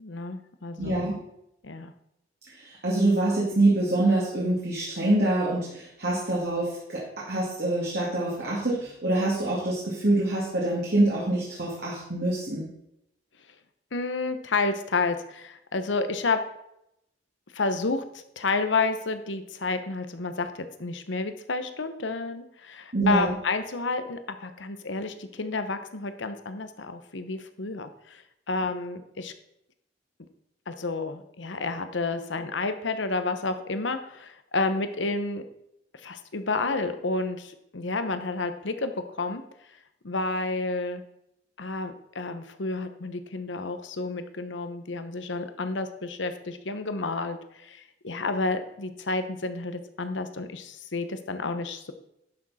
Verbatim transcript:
Ne? Also, Ja. ja. Also, du warst jetzt nie besonders irgendwie streng da und hast darauf gea hast, äh, stark darauf geachtet oder hast du auch das Gefühl, du hast bei deinem Kind auch nicht drauf achten müssen? Hm, teils, teils. Also, ich habe versucht, teilweise die Zeiten also, man sagt jetzt nicht mehr wie zwei Stunden, ähm, Ja. einzuhalten, aber ganz ehrlich, die Kinder wachsen heute ganz anders da auf wie wir früher. Ähm, ich also, ja, er hatte sein iPad oder was auch immer, äh, mit in fast überall. Und ja, man hat halt Blicke bekommen, weil, ah, ähm, früher hat man die Kinder auch so mitgenommen, die haben sich dann anders beschäftigt, die haben gemalt. Ja, aber die Zeiten sind halt jetzt anders und ich sehe das dann auch nicht so